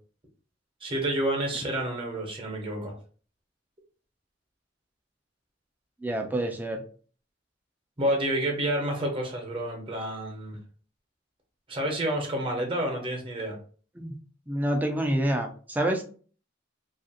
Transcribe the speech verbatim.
Siete yuanes eran un euro, si no me equivoco. Ya, puede ser. Bueno, tío, hay que pillar mazo cosas, bro. En plan. ¿Sabes si vamos con maleta o no tienes ni idea? No tengo ni idea. ¿Sabes?